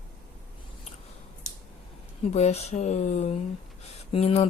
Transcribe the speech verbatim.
Bo ja się nie nadaję